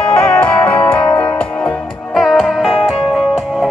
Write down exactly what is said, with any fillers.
(no speech)